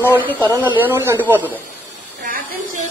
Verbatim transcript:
వాళ్ళకి కరోనా లేని వాళ్ళకి అంటిపోతుంది.